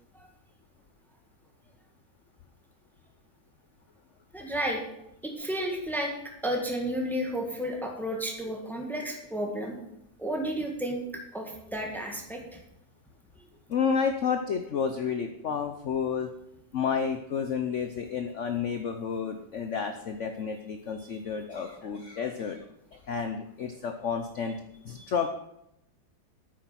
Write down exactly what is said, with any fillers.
Right. It feels like a genuinely hopeful approach to a complex problem. What did you think of that aspect? Mm, I thought it was really powerful. My cousin lives in a neighborhood that's definitely considered a food desert, and it's a constant struggle.